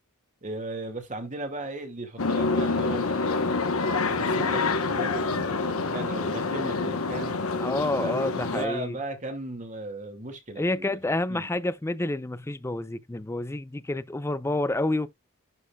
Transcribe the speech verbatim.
آه، بس عندنا بقى ايه اللي يحط لك بقى اللي هو السكر والكاجو والكاجو ده قمة الكاجو. اه اه ده ده حقيقي. بقى كان آه، مشكلة في هي ال- كانت في اهم الكيك. حاجه في ميدل ان مفيش بوازيك، ان البوازيك دي كانت اوفر باور قوي.